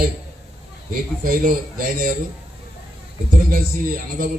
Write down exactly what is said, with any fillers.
Eighty five లో join అయ్యారు. ఇద్దరం కలిసి అన్నదమ్ములు